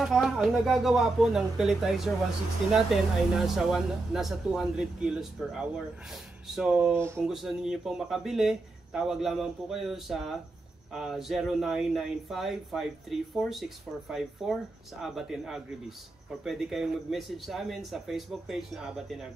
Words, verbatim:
Ang nagagawa po ng pelletizer one sixty natin ay nasa, one, nasa two hundred kilos per hour. So kung gusto niyo pong makabili, tawag lamang po kayo sa uh, zero nine nine five, five three four, six four five four sa Abatin Agribiz. O pwede kayong mag-message sa amin sa Facebook page na Abatin Agribiz.